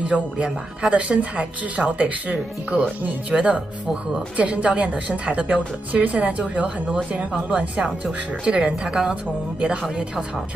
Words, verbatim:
一周五练吧，他的身材至少得是一个你觉得符合健身教练的身材的标准。其实现在就是有很多健身房乱象，就是这个人他刚刚从别的行业跳槽。